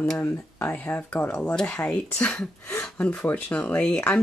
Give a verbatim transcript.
them. I have got a lot of hate, unfortunately. I'm